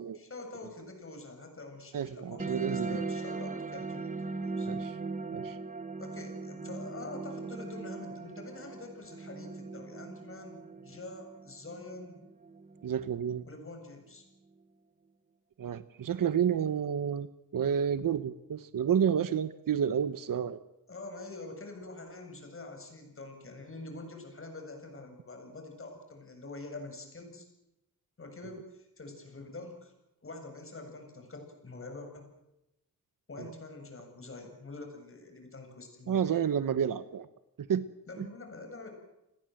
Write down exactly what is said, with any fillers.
شاوت اوت هذاك وجهان حتى هو الشيء ماشي صح شاوت اوت ماشي ماشي اوكي. فاعتقد دول دول اهم من بين اهم الدوريز الحاليين في الدوري: انت مان، جا، زايون، زاك لافين وليبرون جيمس. آه. زاك لافين و... وجوردن. بس جوردن ما بقاش يدنك كتير زي الاول بس اه يعني اه ما هي بتكلم ان هو حاليا مش هيضيع على سين الدنك يعني، لان ليبرون جيمس حاليا بدا يعتمد على البادي بتاعه اكتر من ان هو يعمل سكيلز. هو كبر في الدنك واحد وأربعين سنه بيدنك دنكات مرعبه. وانت مان وزايون هم دول اللي اللي بيدنكوا اه باستمرار. زي لما بيلعب بقى لما لما لما